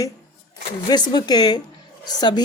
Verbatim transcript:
विश्व के सभी